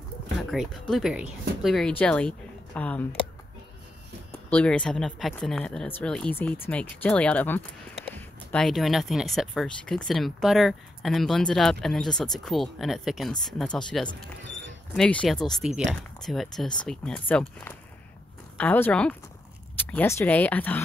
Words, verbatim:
not grape, blueberry, blueberry jelly. Um, blueberries have enough pectin in it that it's really easy to make jelly out of them by doing nothing except for she cooks it in butter and then blends it up and then just lets it cool and it thickens, and that's all she does. Maybe she adds a little stevia to it to sweeten it. So I was wrong. Yesterday I thought